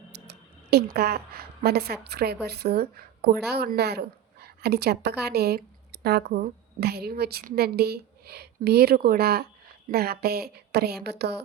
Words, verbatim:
ఇంకా మన సబ్స్క్రైబర్స్ కూడా ఉన్నారు అని చెప్పగానే నాకు ధైర్యం వచ్చిందండి. మీరు కూడా నాపై ప్రేమతో